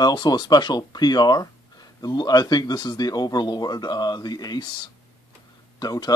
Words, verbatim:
Also a special P R. I think this is the Overlord, uh, the Ace Dota.